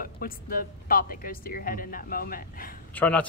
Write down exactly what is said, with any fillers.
What's the thought that goes through your head in that moment? Try not to